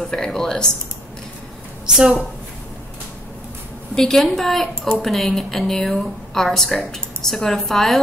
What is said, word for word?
a variable is. So begin by opening a new R script. So go to File,